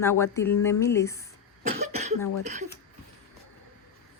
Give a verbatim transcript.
Nahuatl nemilis. Nahuatl.